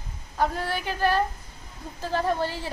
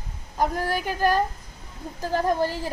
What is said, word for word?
আপনাদেরকে একটা গুপ্ত কথা বলি যে